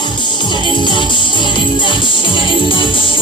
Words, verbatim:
(no speech)